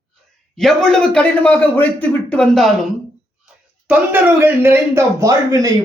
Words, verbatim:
எவ்வளவு கடினமாக உழைத்து விட்டு வந்தாலும் தொந்தரவுகள் நிறைந்த வாழ்வினை